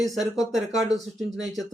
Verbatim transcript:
సరికొత్త రికార్డులు సృష్టించిన ఈ చిత్రం